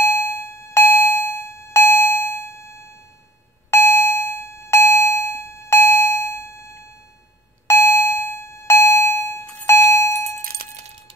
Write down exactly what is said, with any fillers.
(no speech)